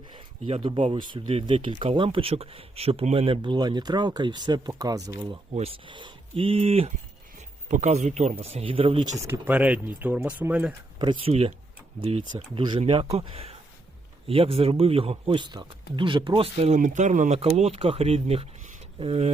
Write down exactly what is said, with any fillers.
Я додав сюди декілька лампочок, щоб у мене була нейтралка і все показувало. Ось. І показую тормоз. Гідравлічний передній тормоз у мене працює, дивіться, дуже м'яко. Як зробив його? Ось так. Дуже просто, елементарно, на колодках рідних.